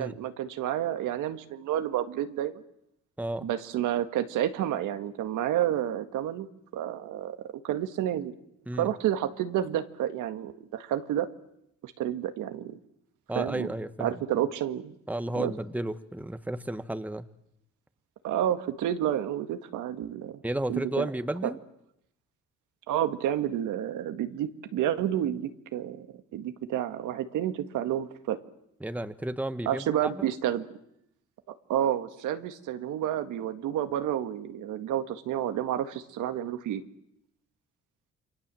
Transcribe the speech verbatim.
ما كانش معايا، يعني انا مش من النوع اللي بابجريد دايما، اه. بس ما كانت ساعتها ما يعني كان معايا تمنه ف... وكان لسه نازل، امم. فروحت حطيت ده في ده، ف يعني دخلت ده واشتريت ده يعني. اه، ايوه فاهم؟ ايوه عارف فاهم. انت الاوبشن. اه، اللي هو بس تبدله في في نفس المحل ده. اه في تريد لاين وتدفع ال- ايه ده، هو تريد لاين البتاع ف... بيبدل؟ اه بتعمل آه، بيديك بياخده ويديك آه، يديك بتاع واحد تاني وتدفع لهم في الفرق. ايه ده، يعني تريد لاين بيبيع معرفش بقى بتاعهم؟ بيستخدم. اه بس مش عارف بيستخدموه بقى، بيودوه بقى بره ويرجعوا تصنيعه ولا إيه، معرفش الصراحة بيعملوا فيه ايه.